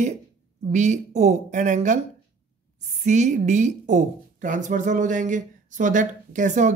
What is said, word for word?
B O and angle C D O transversal हो जाएंगे। So that कैसे हो